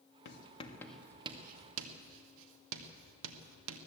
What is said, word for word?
(no speech)